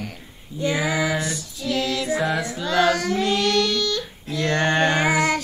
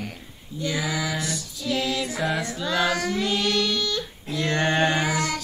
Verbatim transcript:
Yes, Jesus loves me. Yes.